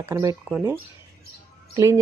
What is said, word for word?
పక్కన పెట్టుకొని క్లీన్